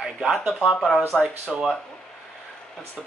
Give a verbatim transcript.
I got the plot, but I was like, so what? What's the